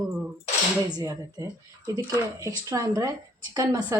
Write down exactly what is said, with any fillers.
ತುಂಬ ಈಸಿ ಆಗುತ್ತೆ. ಇದಕ್ಕೆ ಎಕ್ಸ್ಟ್ರಾ ಅಂದರೆ ಚಿಕನ್ ಮಸಾಲ